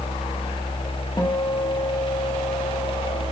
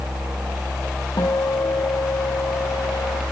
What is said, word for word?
(no speech)